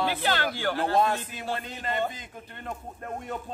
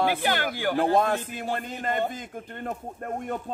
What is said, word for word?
Me can't give you. No one see money in that vehicle to you know put the wheel up.